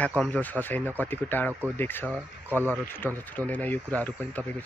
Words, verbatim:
कमजोर छ छैन, कतिको टाढोको देख्छ, कलरहरू छुटाउँछ छुटाउँदैन, यो कुराहरू पनि तपाईको